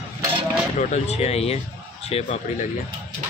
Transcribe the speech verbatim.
Total छः आई हैं, छः पापड़ी लगी है।